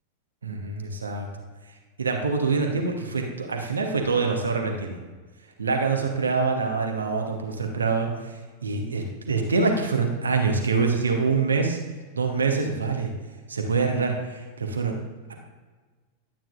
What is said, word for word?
Ujú, exacto. Y tampoco tuvieron tiempo porque fue to al final fue todo demasiado repentino. Laca no se lo esperaba, nada de Mahoma tampoco se lo esperaba. Y el el tema es que fueron años, que hubiese sido un mes, dos meses, vale, se puede arreglar, pero fueron